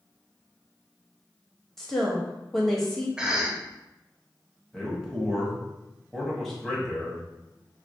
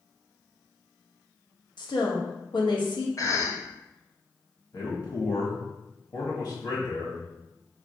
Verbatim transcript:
Still, when they see They were poor, Horta was threadbare,